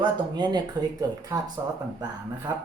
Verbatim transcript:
ว่าตรงนี้เนี่ยเคยเกิดคราบซอสต่างๆนะครับ